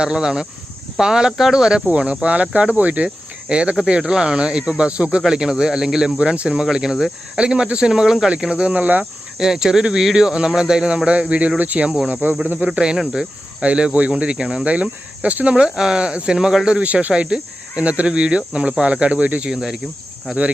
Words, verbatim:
കേരളതാണ്. പാലക്കാട് വരെ പോവാണ്. പാലക്കാട് പോയിട്ട് ഏതൊക്കെ തിയേറ്ററിലാണ് ഇപ്പോൾ ബസ്സൊക്കെ കളിക്കുന്നത്, അല്ലെങ്കിൽ എമ്പുരാൻ സിനിമ കളിക്കുന്നത്, അല്ലെങ്കിൽ മറ്റു സിനിമകളും കളിക്കുന്നത് എന്നുള്ള ചെറിയൊരു വീഡിയോ നമ്മളെന്തായാലും നമ്മുടെ വീഡിയോയിലൂടെ ചെയ്യാൻ പോകണം. അപ്പോൾ ഇവിടുന്ന് ഇപ്പോൾ ഒരു ട്രെയിൻ ഉണ്ട്, അതിൽ പോയിക്കൊണ്ടിരിക്കുകയാണ്. എന്തായാലും ജസ്റ്റ് നമ്മൾ സിനിമകളുടെ ഒരു വിശേഷമായിട്ട് ഇന്നത്തെ ഒരു വീഡിയോ നമ്മൾ പാലക്കാട് പോയിട്ട് ചെയ്യുന്നതായിരിക്കും. അതുവരെ